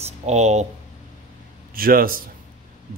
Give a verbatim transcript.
It's all just